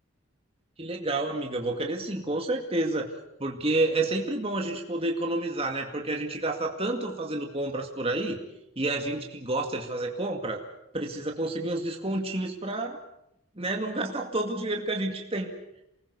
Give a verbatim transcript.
Que legal, amiga. Vou querer sim, com certeza. Porque é sempre bom a gente poder economizar, né? Porque a gente gasta tanto fazendo compras por aí, e a gente que gosta de fazer compra precisa conseguir uns descontinhos para, né, não gastar todo o dinheiro que a gente tem.